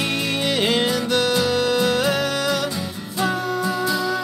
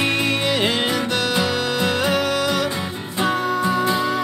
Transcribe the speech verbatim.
(no speech)